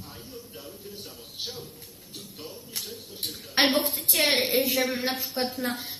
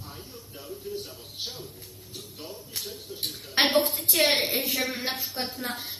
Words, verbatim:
Albo chcecie, żebym na przykład na